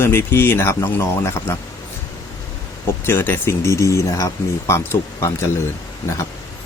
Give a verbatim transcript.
พื่อนพี่ๆนะครับน้องๆนะครับนะพบเจอแต่สิ่งดีๆนะครับมีความสุขความเจริญนะครับ